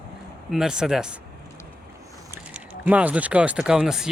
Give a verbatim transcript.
Мерседес. Маздочка ось така у нас є.